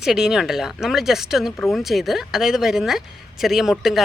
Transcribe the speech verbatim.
ചെടീനെ ഉണ്ടല്ലോ നമ്മൾ ജസ്റ്റ് ഒന്ന് പ്രൂൺ ചെയ്ത്, അതായത് വരുന്ന ചെറിയ മുട്ടും